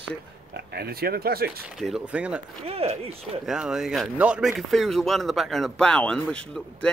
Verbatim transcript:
Energy and the Classics. Dear little thing, isn't it? Yeah, it is. Yeah. Yeah, there you go. Not to be confused with the one in the background of Bowen, which looked